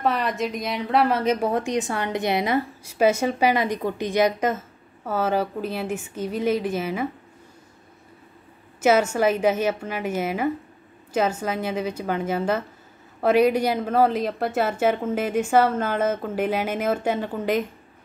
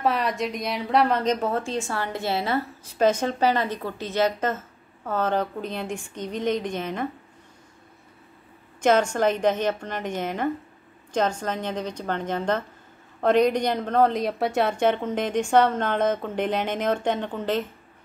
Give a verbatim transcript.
ਆਪਾਂ ਅੱਜ डिजाइन बनावांगे बहुत ही आसान डिजाइन आ स्पैशल भैणां दी कोटी जैकट और कुड़ियां दी स्कीवी लई डिजाइन आ। चार सिलाई दा ये अपना डिजाइन आ, चार सिलाइयां दे विच बन जांदा। और ये डिजाइन बनाउण लई आपां चार चार कुंडे दे हिसाब नाल कुंडे लैणे ने और तीन कुंडे